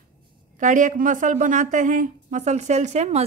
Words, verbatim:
cardiac muscle बनाते हैं, muscle cell से